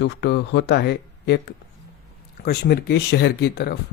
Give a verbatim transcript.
Shift होता है एक कश्मीर के शहर की तरफ।